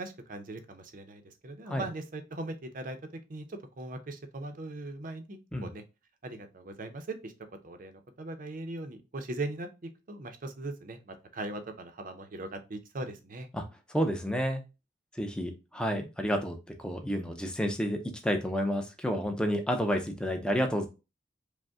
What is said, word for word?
しく感じるかもしれないですけど、でも、まあ、はい。ね、そうやって褒めていただいた時にちょっと困惑して戸惑う前に、うん。こうね、ありがとうございますって一言お礼の言葉が言えるように、こう自然になっていくと、まあ、一つずつね、また会話とかの幅も広がっていきそうですね。あ、そうですね。ぜひ、はい、ありがとうってこういうのを実践していきたいと思います。今日は本当にアドバイスいただいてありがとう